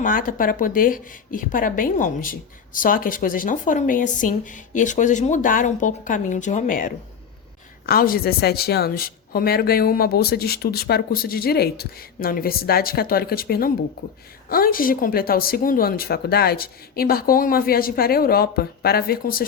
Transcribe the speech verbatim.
mata para poder ir para bem longe. Só que as coisas não foram bem assim e as coisas mudaram um pouco o caminho de Romero. Aos dezessete anos, Romero ganhou uma bolsa de estudos para o curso de Direito, na Universidade Católica de Pernambuco. Antes de completar o segundo ano de faculdade, embarcou em uma viagem para a Europa para ver com seus